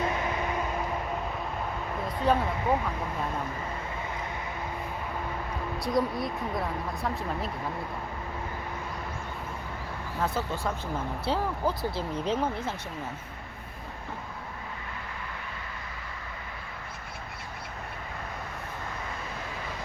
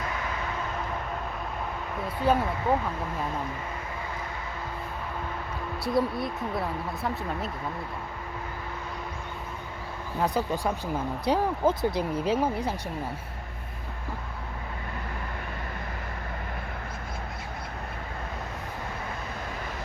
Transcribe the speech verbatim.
수량은 없고 황금 해안나무. 지금 이 큰 거는 한 삼십만 넘게 갑니다. 나석도 삼십만 원. 저 꽃을 지금 이백만 이상 심는.